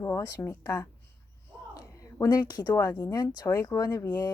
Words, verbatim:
무엇입니까? 오늘 기도하기는 저의 구원을 위해